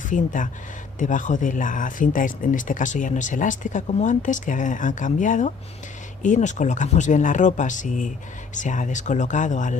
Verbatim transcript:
cinta debajo de la cinta, en este caso ya no es elástica como antes, que han cambiado, y nos colocamos bien la ropa si se ha descolocado al